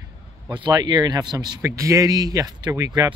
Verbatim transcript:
watch Lightyear and have some spaghetti after we grab